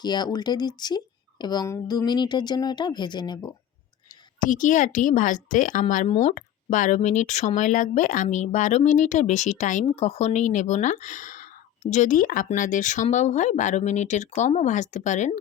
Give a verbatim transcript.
টিকিয়া উল্টে দিচ্ছি এবং দু মিনিটের জন্য এটা ভেজে নেব। টিকিয়াটি ভাজতে আমার মোট বারো মিনিট সময় লাগবে। আমি বারো মিনিটের বেশি টাইম কখনোই নেব না। যদি আপনাদের সম্ভব হয় বারো মিনিটের কমও ভাজতে পারেন,